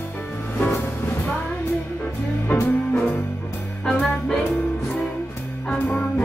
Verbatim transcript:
(no speech)